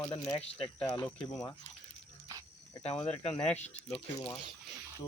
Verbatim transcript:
আমাদের নেক্সট একটা লক্ষ্মী বোমা, এটা আমাদের একটা নেক্সট লক্ষ্মী বোমা। তো